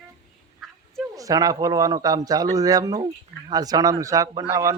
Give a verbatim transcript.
ચણા ફોલવાનું કામ ચાલુ છે એમનું. આ ચણાનું શાક બનાવવાનું